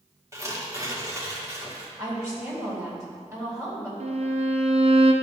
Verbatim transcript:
I understand all that, and I'll help, but